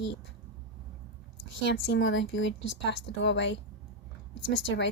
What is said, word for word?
deep. Can't see more than if you would just pass the doorway. It's Mister Right